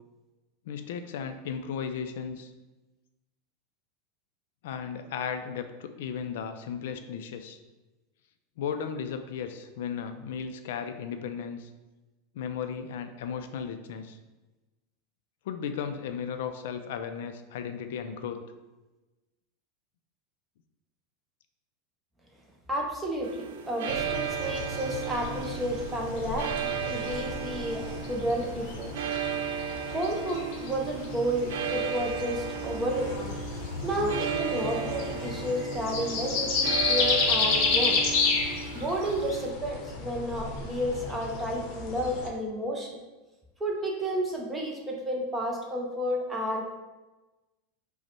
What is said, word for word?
mistakes and improvisations and add depth to even the simplest dishes. Boredom disappears when uh, meals carry independence, memory, and emotional richness. Food becomes a mirror of self awareness, identity, and growth. Absolutely. Uh, distance makes us appreciate familiarity in ways we couldn't before. Home food wasn't bold, it was just overlooked. Now even ordinary dishes carry memory, care, and warmth. Boredom disappears when uh, meals are tied to love and emotion. Food becomes a bridge between past comfort and